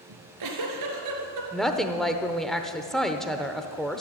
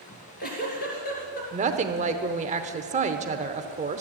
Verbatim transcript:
Nothing like when we actually saw each other, of course.